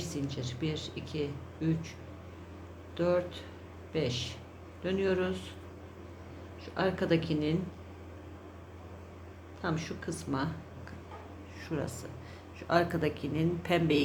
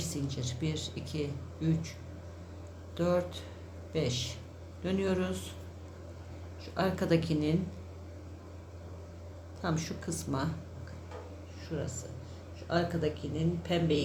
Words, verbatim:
zincir, bir iki üç dört beş dönüyoruz. Şu arkadakinin tam şu kısma, şurası, şu arkadakinin pembeyi